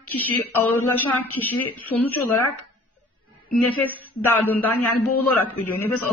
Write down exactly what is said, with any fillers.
kişi, ağırlaşan kişi sonuç olarak nefes darlığından, yani boğularak ölüyor. Nefes